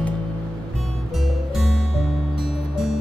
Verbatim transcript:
(no speech)